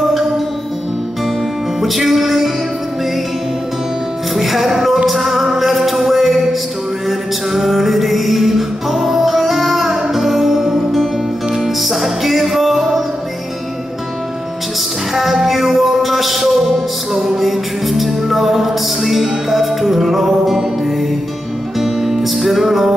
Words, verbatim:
Would you leave with me if we had no time left to waste or an eternity? All I know is I'd give all of me just to have you on my shoulder, slowly drifting off to sleep after a long day. It's been a long